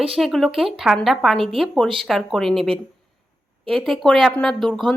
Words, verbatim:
সেগুলোকে ঠান্ডা পানি দিয়ে পরিষ্কার করে নেবেন। এতে করে আপনার দুর্গন্ধ